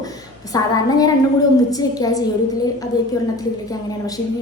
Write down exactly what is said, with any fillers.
സാധാരണ ഞാൻ രണ്ടും കൂടി ഒന്നിച്ച് വെക്കുക ചെയ്യും, ഒരു ഇതിൽ അതിലേക്ക് ഒരെണ്ണത്തിൽ ഇതിലേക്ക് അങ്ങനെയാണ്. പക്ഷേ